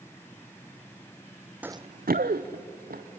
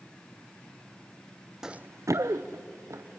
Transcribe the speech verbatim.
(no speech)